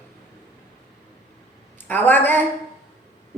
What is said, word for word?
ಆವಾಗ